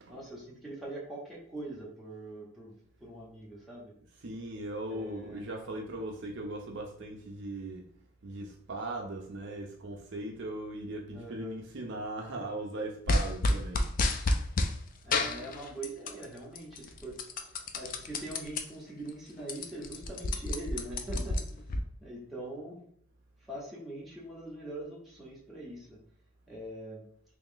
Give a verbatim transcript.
Nossa, eu sinto que ele faria qualquer coisa por, por, por um amigo, sabe? Sim, eu já falei pra você que eu gosto bastante de, de espadas, né? Esse conceito eu iria pedir pra ele me Aham. ensinar a usar espada também. É, é uma boa ideia, realmente. Se for... Acho que se tem alguém que conseguiu ensinar isso, é justamente ele, né? Então, facilmente uma das melhores opções para isso.